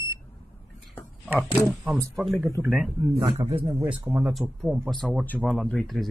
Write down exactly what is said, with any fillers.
Acum am să fac legăturile. Dacă aveți nevoie să comandați o pompă sau oriceva la doi treizeci